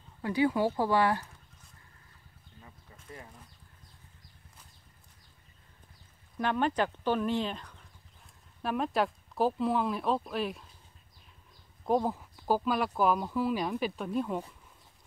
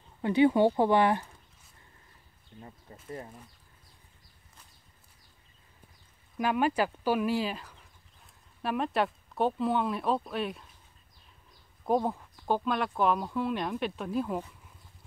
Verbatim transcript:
วันที่หกเพราะว่านับกาแฟนะนับมาจากต้นนี้นับมาจากกกม่วงเนี่ยโอ๊กเอ้ยกกกกมะละกอมะฮุ่งเนี่ยมันเป็นต้นที่หก